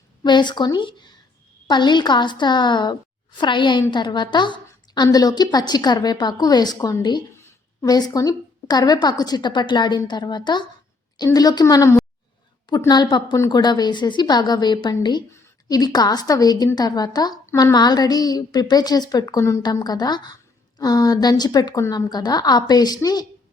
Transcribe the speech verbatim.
వేసుకొని పల్లీలు కాస్త ఫ్రై అయిన తర్వాత అందులోకి పచ్చి కరివేపాకు వేసుకోండి. వేసుకొని కరివేపాకు చిట్టపట్లాడిన తర్వాత ఇందులోకి మనం పుట్నాల పప్పును కూడా వేసేసి బాగా వేపండి. ఇది కాస్త వేగిన తర్వాత మనం ఆల్రెడీ ప్రిపేర్ చేసి పెట్టుకుని ఉంటాం కదా, దంచి పెట్టుకున్నాం కదా, ఆ పేస్ట్ని